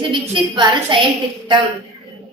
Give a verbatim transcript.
விக்சித் பாரத் செயல் திட்டம்.